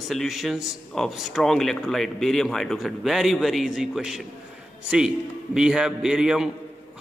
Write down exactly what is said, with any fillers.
solutions of strong electrolyte barium hydroxide. Very very easy question. See, we have barium